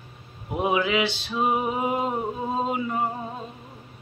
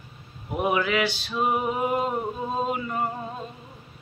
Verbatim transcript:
ওরে শোনো